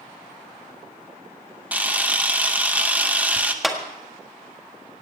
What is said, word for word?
(no speech)